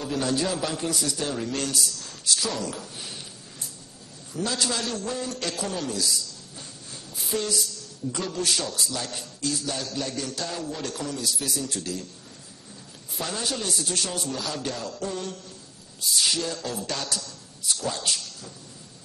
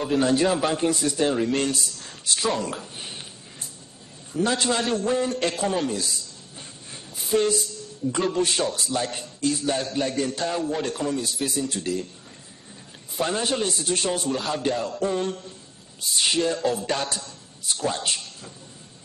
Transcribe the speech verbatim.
of the Nigerian banking system remains strong. Naturally, when economies face global shocks like, is like, like the entire world economy is facing today, financial institutions will have their own share of that scratch.